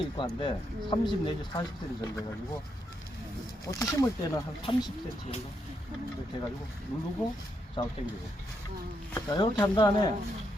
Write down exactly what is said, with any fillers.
일과인데 음. 삼십 내지 사십 센티미터 정도 해가지고 고추 심을 때는 한 삼십 센티미터 정도 이렇게 해가지고 누르고 좌우 당기고 자 이렇게 한 다음에